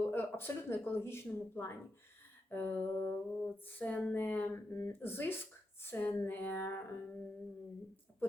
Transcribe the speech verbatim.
абсолютно екологічному плані. Це не зиск, це не